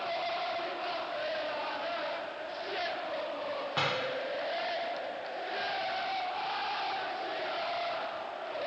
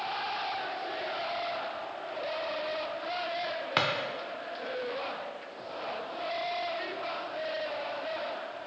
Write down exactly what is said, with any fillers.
(no speech)